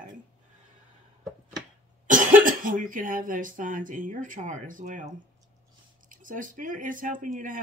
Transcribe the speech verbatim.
Or you can have those signs in your chart as well. So Spirit is helping you to have